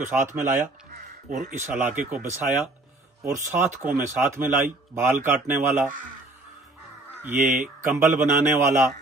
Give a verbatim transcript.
साथ में लाया और इस इलाके को बसाया और सात कौमें साथ में लाई। बाल काटने वाला, ये कंबल बनाने वाला,